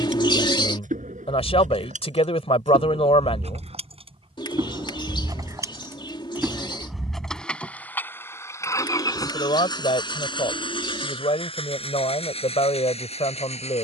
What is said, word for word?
And I shall be, together with my brother-in-law Emmanuel, it arrived today at ten o'clock. He was waiting for me at nine at the Barrière du Fontainebleau.